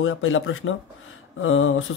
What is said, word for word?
पहिला प्रश्न